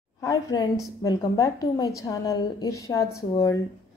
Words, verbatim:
Hi friends, welcome back to my channel Irshad's World.